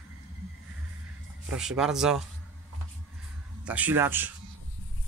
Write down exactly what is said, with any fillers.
Proszę bardzo, zasilacz